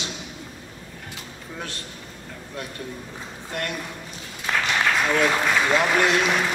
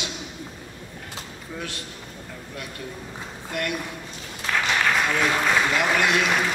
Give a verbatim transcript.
First, I would like to thank our lovely